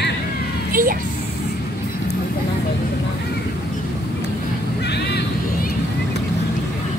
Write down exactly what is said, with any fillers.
Yes!